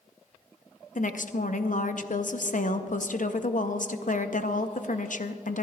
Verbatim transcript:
The next morning, large bills of sale posted over the walls declared that all of the furniture and